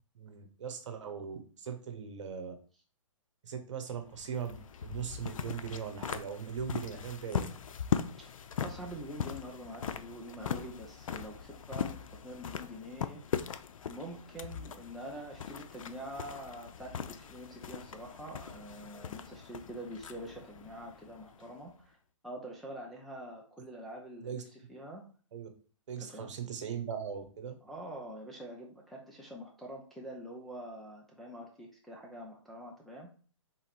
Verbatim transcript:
مم. يا اسطى لو كسبت ال كسبت مثلا قسيمة بنص مليون جنيه ولا حاجة أو مليون جنيه هتعمل فيها إيه؟ اه صاحب المليون جنيه النهارده معاك مليون مقاولي، بس لو كسبت فعلا تقريبا مليون جنيه ممكن ان انا اشتري التجميعة بتاعت البلاي ستيشن نفسي فيها الصراحة. آه، نفسي اشتري كده بي سي يا باشا، تجميعة كده محترمة اقدر اشغل عليها كل الالعاب اللي تكس نفسي فيها. أيوه، انت تكس فاهم؟ خمسين تسعين بقى وكده. اه يا باشا اجيب كارت شاشة محترم كده اللي هو انت فاهم ار تي اكس كده حاجة محترمة انت فاهم.